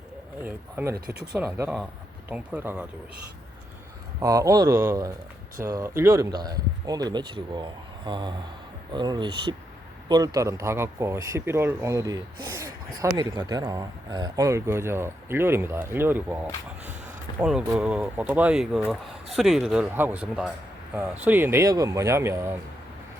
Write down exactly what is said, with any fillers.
화면에 대축선은 안 되나? 동포이라 가지고. 아, 오늘은 저 일요일입니다. 오늘이 며칠이고, 아, 오늘이 십월 달은 다 갔고, 십일월 오늘이 삼 일인가 되나? 예, 오늘 그 저 일요일입니다. 일요일이고, 오늘 그 오토바이 그 수리를 하고 있습니다. 어, 수리 내역은 뭐냐면,